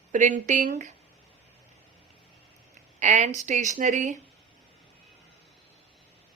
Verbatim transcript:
printing and stationery,